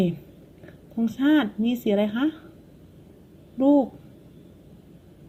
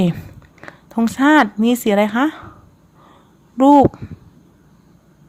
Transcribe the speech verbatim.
ธงชาติมีสีอะไรคะรูป